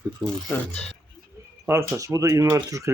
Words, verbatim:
Kötü olmuş. Evet. Arkadaşlar bu da invertör